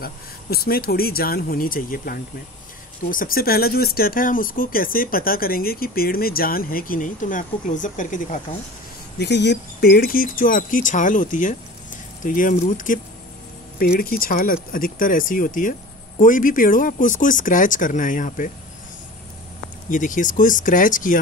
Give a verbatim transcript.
उसमें थोड़ी जान होनी चाहिए प्लांट में। तो सबसे पहला जो स्टेप है, हम उसको कैसे पता करेंगे कि पेड़ में जान है कि नहीं, तो मैं आपको क्लोजअप करके दिखाता हूँ। देखिए ये पेड़ की जो आपकी छाल होती है, तो ये अमरूद के पेड़ की छाल अधिकतर ऐसी होती है। कोई भी पेड़ हो, आपको उसको स्क्रैच करना है यहाँ पे। ये देखिए इसको स्क्रैच किया